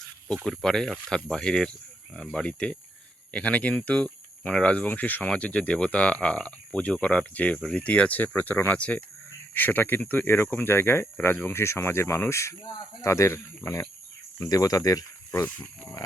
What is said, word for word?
পুকুর পাড়ে, অর্থাৎ বাহিরের বাড়িতে। এখানে কিন্তু মানে রাজবংশী সমাজের যে দেবতা পুজো করার যে রীতি আছে, প্রচলন আছে, সেটা কিন্তু এরকম জায়গায় রাজবংশী সমাজের মানুষ তাদের মানে দেবতাদের